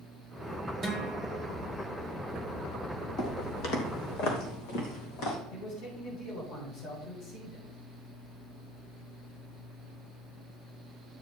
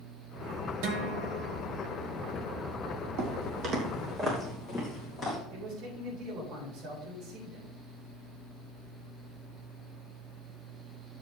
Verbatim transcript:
He was taking a deal upon himself to exceed them.